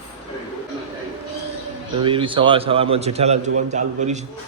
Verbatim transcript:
સવાર સવારમાં જેઠાલાલ જોવાનું ચાલુ કરીશું.